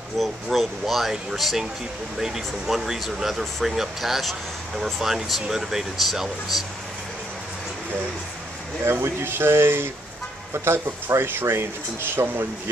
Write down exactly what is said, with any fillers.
Well, worldwide, we're seeing people maybe for one reason or another freeing up cash, and we're finding some motivated sellers. Okay. And would you say, what type of price range can someone get?